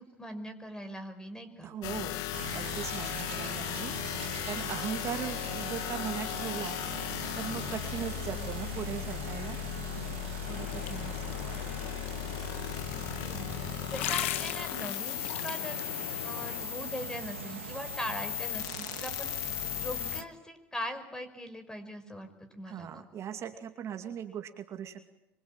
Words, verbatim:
मान्य करायला हवी, नाही का? हो, अगदीच मान्य करायला हवी. कारण अहंकार जर का मनात ठेवला, तर मग कठीणच जातं ना पुढे सरकायला. थोडं कठीणच जातं. जेव्हा आपल्याला नवीन चुका जर अ, होऊ द्यायच्या नसेल किंवा टाळायच्या नसतील, तर आपण योग्य असे काय उपाय केले पाहिजे असं वाटतं तुम्हाला हां, मग? यासाठी आपण अजून एक गोष्ट करू शकतो.